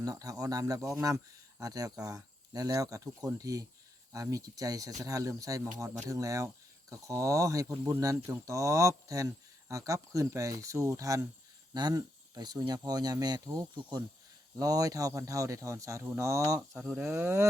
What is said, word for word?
เนาะทางออกนามและบ่ออกนามอาจจะก็แล้วแล้วกับทุกคนที่มีจิตใจศรัทธาเลื่อมใสมาฮอดมาถึงแล้วก็ขอให้ผลบุญนั้นจงตอบแทนกลับคืนไปสู่ท่านนั้นไปสู่ย่าพ่อย่าแม่ทุกทุกคนร้อยเท่าพันเท่าได้ทอนสาธุเนาะสาธุเด้อ